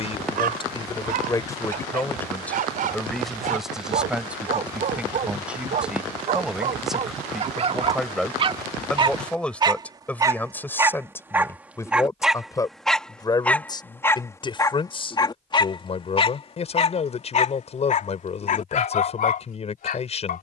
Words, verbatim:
We want to give another grateful acknowledgement, a reason for us to dispense with what we think on duty. Following is a copy of what I wrote and what follows that of the answer sent me. With what I put reverence, indifference toward my brother. Yet I know that you will not love my brother the better for my communication.